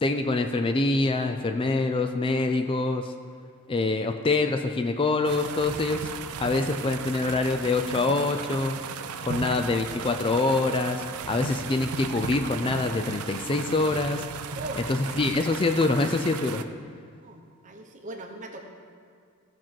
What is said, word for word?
técnicos en enfermería, enfermeros, médicos, eh, obstetras o ginecólogos, todos ellos a veces pueden tener horarios de ocho a ocho, jornadas de veinticuatro horas, a veces tienen que cubrir jornadas de treinta y seis horas. Entonces sí, eso sí es duro, eso sí es duro.